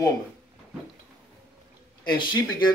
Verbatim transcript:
woman. And she began